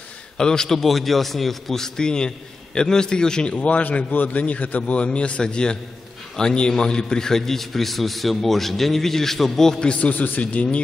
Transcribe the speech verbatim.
о том, что Бог делал с ней в пустыне. И одно из таких очень важных было для них, это было место, где они могли приходить в присутствие Божие, где они видели, что Бог присутствует среди них,